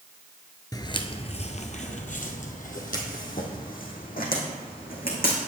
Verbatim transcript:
(no speech)